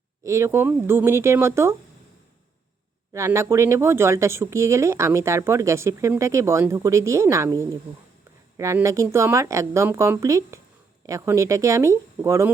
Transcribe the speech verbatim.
এরকম দু মিনিটের মতো রান্না করে নেব। জলটা শুকিয়ে গেলে আমি তারপর গ্যাসের ফ্লেমটাকে বন্ধ করে দিয়ে নামিয়ে নেব। রান্না কিন্তু আমার একদম কমপ্লিট। এখন এটাকে আমি গরম